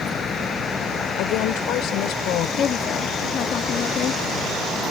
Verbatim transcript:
Again, twice in this poem. Here we go. Am I talking okay?